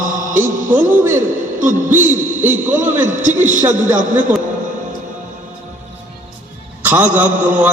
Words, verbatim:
এই কলমের তদবির, এই কলমের চিকিৎসা যদি আপনি করেন, খাজা আব্দুল